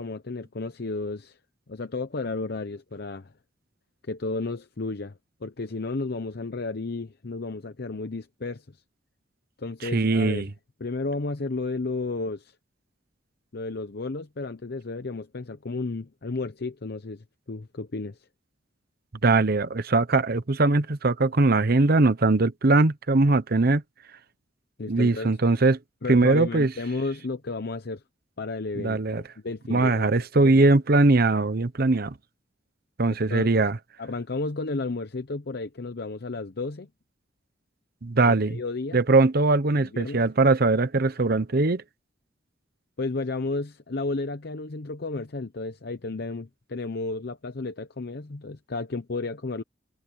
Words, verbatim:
vamos a tener conocidos, o sea, todo va a cuadrar horarios para que todo nos fluya, porque si no nos vamos a enredar y nos vamos a quedar muy dispersos. Entonces, a ver, Sí, primero vamos a hacer lo de los, lo de los bolos, pero antes de eso deberíamos pensar como un almuercito, no sé si tú qué opinas. dale, estoy acá, eh, justamente estoy acá con la agenda, anotando el plan que vamos a tener. Listo, Listo, entonces entonces, primero pues, retroalimentemos lo que vamos a hacer para el dale, evento dale. del fin Vamos a de dejar semana. esto bien planeado, bien planeado. Entonces Entonces, sería, arrancamos con el almuercito por ahí que nos veamos a las doce del dale, mediodía de pronto algo en el especial viernes. para saber a qué restaurante ir. Pues vayamos, la bolera queda en un centro comercial, entonces ahí tendremos, tenemos la plazoleta de comidas, entonces cada quien podría comer